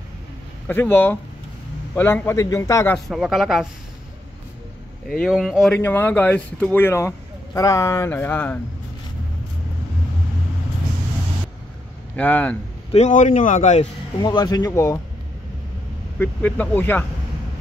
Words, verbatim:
Kasi bo, walang patid yung tagas na makalakas. Eh, yung o-ring niya mga guys, ito po yun oh. Taran, ayan. Ayan. Ito yung o-ring niya mga guys. Kung mapansin nyo po, fit-fit na po siya.